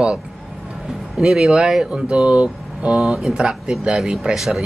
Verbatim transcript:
Ini relay untuk uh, interaktif dari pressure.